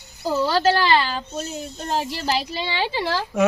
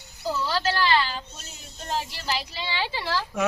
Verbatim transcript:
ઓ પેલા પોલીસ પેલા જે બાઈક લઈને આવ્યો તો ને